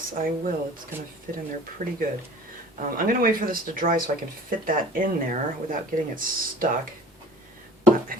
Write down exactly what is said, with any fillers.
I will. It's going to fit in there pretty good. Um, I'm going to wait for this to dry so I can fit that in there without getting it stuck. But I